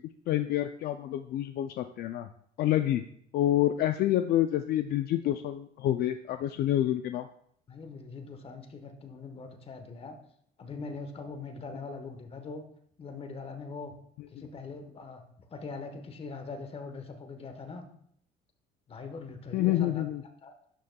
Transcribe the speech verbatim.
उस टाइम पे यार क्या मतलब गूज बम्स आते हैं ना, अलग ही। और ऐसे ही अब जैसे ये दिलजीत दोसांझ हो गए, आपने सुने होंगे उनके नाम। भाई दिलजीत दोसांझ की बात तुमने बहुत अच्छा याद दिलाया। अभी मैंने उसका वो मेट गाला वाला लुक देखा, जो मतलब मेट गाला में वो किसी पहले आ, पटियाला के किसी राजा जैसे वो ड्रेसअप होके गया था ना। भाई वो लिटरली हम्म, हम्म, ऐसा हम्म, लग हम्म, रहा था